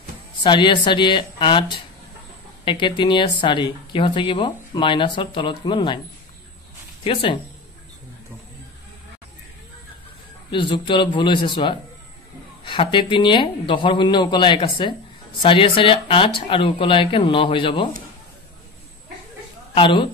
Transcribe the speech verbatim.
চাৰিয়ে চাৰিয়ে আঠ একে তিনিয়ে চাৰি কি হৈ থাকিব মাইনাসৰ তলত কিমান নাইন ঠিক আছে যুক্তি অলপ ভুল হৈছে চোৱা সাতে তিনিয়ে দহৰ শূন্য উকলা এক আছে চাৰিয়ে চাৰিয়ে আঠ আৰু উকলা একে ন হৈ যাব আৰু